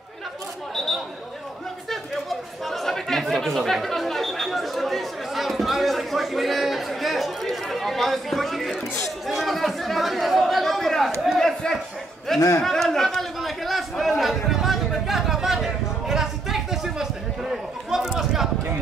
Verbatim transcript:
Ναι. Τράβα λίγο να γελάσουμε. Τραβάτε παιδιά, τραβάτε. Ερασιτέχνες είμαστε. Το κόμπι μας κάτω.